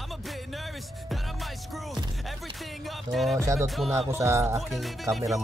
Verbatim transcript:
So, shoutout muna ako sa aking camera